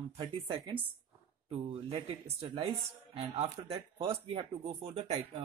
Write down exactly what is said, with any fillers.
thirty seconds to let it sterilize, and after that first we have to go for the tight uh,